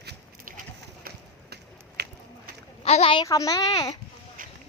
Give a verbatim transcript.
อะไรคะแม่